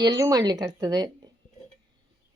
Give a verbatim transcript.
ಎಲ್ಲಿಯೂ ಮಾಡಲಿಕ್ಕಾಗ್ತದೆ.